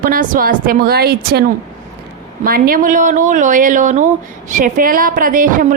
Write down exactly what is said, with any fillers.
స్వాస్థ్యముగా ఇచ్చెను. మన్యములోను లోయలోను షెఫేలా ప్రదేశము